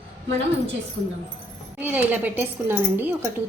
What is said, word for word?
మనం ఉంచేసుకుందాం. ఇలా ఇలా పెట్టేసుకున్నానండి. ఒక టూ